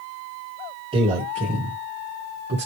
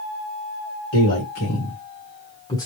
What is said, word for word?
Daylight came.